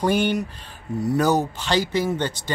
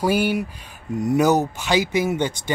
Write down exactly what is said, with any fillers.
clean, no piping that's